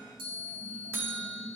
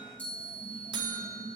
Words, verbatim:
(no speech)